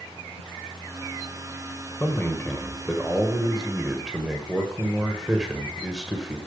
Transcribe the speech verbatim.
One main thing that all is needed to make work more efficient is to feed.